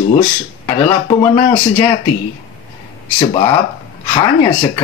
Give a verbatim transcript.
Yesus adalah pemenang sejati sebab hanya sekali